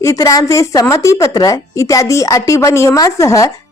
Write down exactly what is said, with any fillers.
इतरांचे संमतीपत्र इत्यादी अटी व नियमांसह